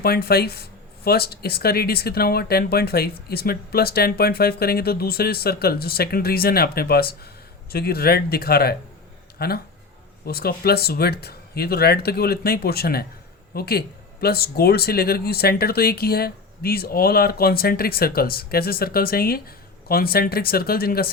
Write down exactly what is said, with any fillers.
Point five, first इसका radius कितना हुआ टेन पॉइंट फाइव, इसमें प्लस टेन पॉइंट फाइव करेंगे तो दूसरे सर्कल जो सेकंड रीजन है अपने पास जो कि रेड दिखा रहा है है ना, उसका प्लस विड्थ, ये तो रेड तो केवल इतना ही पोर्शन है, ओके, प्लस गोल्ड से लेकर क्योंकि सेंटर तो एक ही है, these all are concentric circles. कैसे सर्कल्स हैं ये? कॉन्सेंट्रिक सर्कल जिनका